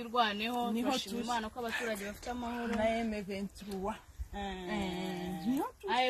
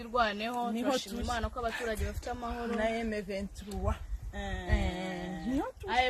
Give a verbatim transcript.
irwaneho turashima Imana ko abaturage bafite amahoro na M vingt-trois eh niho